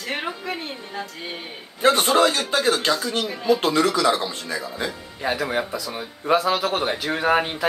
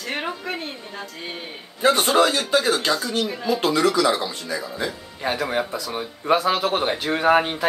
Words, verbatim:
じゅうろくにんになってだってそれは言ったけど逆にもっとぬるくなるかもしれないからね。いやでもやっぱその噂のところがじゅうななにん